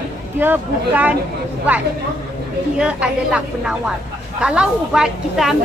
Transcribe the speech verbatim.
Dia bukan ubat. Dia adalah penawar. Kalau ubat kita ambil